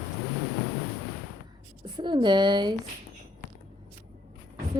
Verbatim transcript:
So nice. So